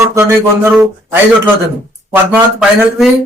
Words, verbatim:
కొందరు ఐదు ఓట్లు అవుతుంది. పద్మావతి ఫైనల్